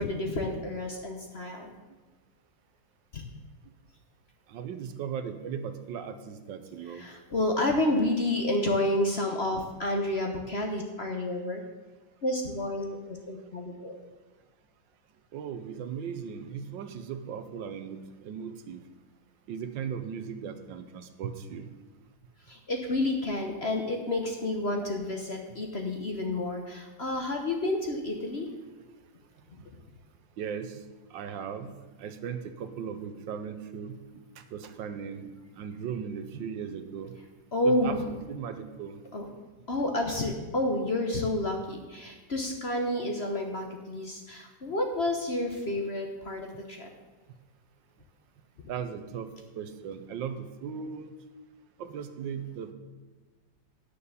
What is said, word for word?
the different eras and style. Have you discovered any particular artist that you love? Well, I've been really enjoying some of Andrea Bocelli's earlier work. His voice is incredible. Oh, it's amazing. His voice is so powerful and emo- emotive. It's the kind of music that can transport you. It really can, and it makes me want to visit Italy even more. Uh, have you been to Italy? Yes, I have. I spent a couple of weeks traveling through Tuscany and Rome in a few years ago. It was absolutely Oh, magical. oh, oh, absolutely. Oh, you're so lucky. Tuscany is on my bucket list. What was your favorite part of the trip? That's a tough question. I love the food. Obviously, the